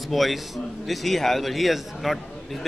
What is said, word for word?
boys. This he has, but he has not.